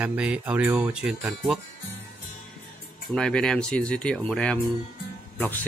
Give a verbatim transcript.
Đam mê audio trên toàn quốc. Hôm nay bên em xin giới thiệu một em lọc